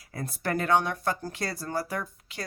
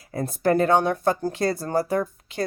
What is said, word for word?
and spend it on their fucking kids and let their kids